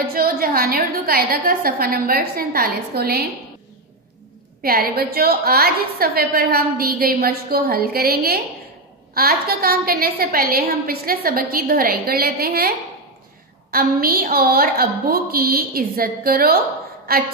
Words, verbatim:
बच्चों जहाने उर्दू कायदा का सफ़ा नंबर सैंतालीस को लें। प्यारे बच्चों, आज इस सफ़े पर हम दी गई मश्क को हल करेंगे। आज का काम करने से पहले हम पिछले सबक की दोहराई कर लेते हैं। अम्मी और अब्बू की इज्जत करो,